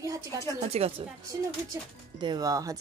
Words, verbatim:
はちがつ。はちがつ。では、